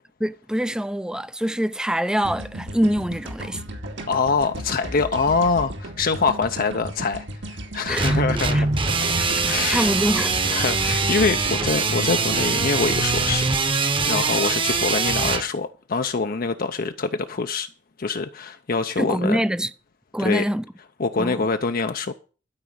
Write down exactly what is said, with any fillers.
不是不是生物，就是材料应用这种类型。哦，材料哦，生化环材的材。差不多。因为我在我在国内也念过一个硕士，然后我是去国外念的二硕，当时我们那个导师也是特别的 push， 就是要求我们国内的国内的很我国内国外都念了硕。